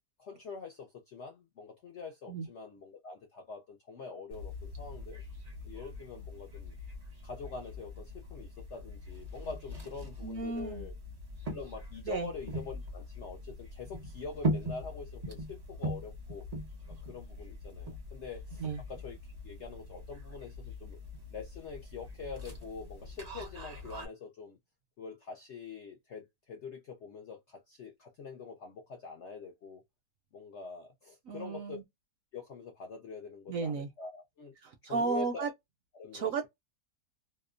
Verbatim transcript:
컨트롤할 수 없었지만 뭔가 통제할 수 네. 없지만 뭔가 나한테 다가왔던 정말 어려운 어떤 상황들 예를 들면 뭔가 좀 가족 안에서의 어떤 슬픔이 있었다든지 뭔가 좀 그런 음. 부분들을 물론 막 네. 잊어버려 잊어버리진 않지만 어쨌든 계속 기억을 맨날 하고 있으면 그게 슬프고 어렵고 막 그런 부분이 있잖아요. 근데 네. 아까 저희 얘기하는 것처럼 어떤 부분에 있어서 좀 레슨을 기억해야 되고 뭔가 실패지만 그 안에서 좀 그걸 다시 되 되돌이켜 보면서 같이 같은 행동을 반복하지 않아야 되고 뭔가 그런 것들 음. 기억하면서 받아들여야 되는 거지 않을까. 네네. 음 저 종류에 따라 같 다른 것 저 같아요. 같